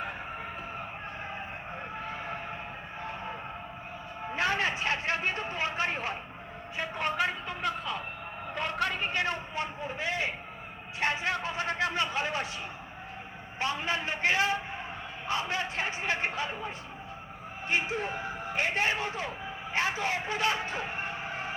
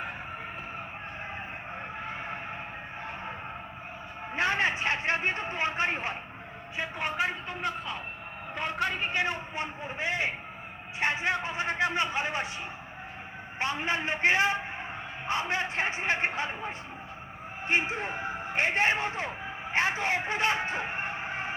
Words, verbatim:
না না ছেঁচড়া দিয়ে তো তরকারি হয়, সে তরকারি তো তোমরা খাও, তরকারিকে কেন অপমান করবে? ছেঁচড়া কথাটাকে আমরা ভালোবাসি, বাংলার লোকেরা আমরা ছেঁচড়াকে ভালোবাসি, কিন্তু এদের মতো এত অপদার্থ